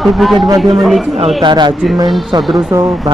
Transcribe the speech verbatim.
certificate मैले तार अचिभमेंट सदृश